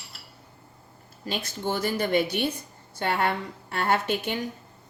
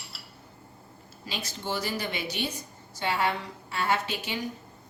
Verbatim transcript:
Next goes in the veggies. So I have I have taken